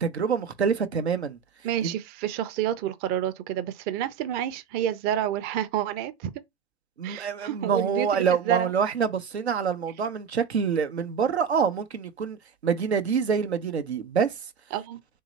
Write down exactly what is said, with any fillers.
تجربة مختلفة تماما. ماشي إن- في الشخصيات والقرارات وكده، بس في نفس المعيشة هي الزرع والحيوانات م- ما هو والبيوت اللي في لو ما هو الزرع. لو احنا بصينا على الموضوع من شكل من بره، اه ممكن يكون مدينة دي زي المدينة دي، بس اه